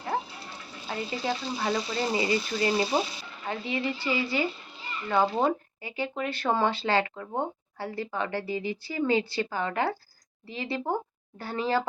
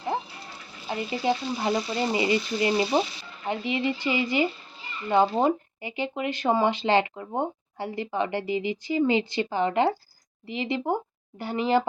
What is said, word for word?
এটা। আর এটাকে এখন ভালো করে নেড়ে চুড়ে নেব। আর দিয়ে দিচ্ছি এই যে লবণ, এক এক করে সব মশলা অ্যাড করব। হলদি পাউডার দিয়ে দিচ্ছি, মির্চি পাউডার দিয়ে দিব, ধনিয়া